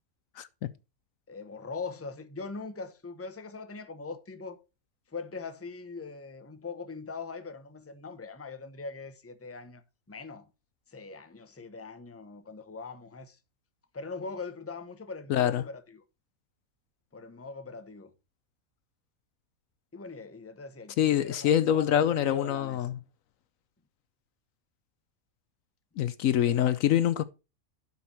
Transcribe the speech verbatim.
eh, borroso, así. Yo nunca supe, pensé que solo tenía como dos tipos fuertes así, eh, un poco pintados ahí, pero no me sé el nombre. Además, yo tendría que siete años, menos, seis años, siete años cuando jugábamos eso. Pero era un juego que disfrutaba mucho por el modo Claro. cooperativo. Por el modo cooperativo. Y bueno, y, y ya te decía, Sí, era si como es un el Double juego Dragon era divertido de la mesa. uno. El Kirby, no, el Kirby nunca.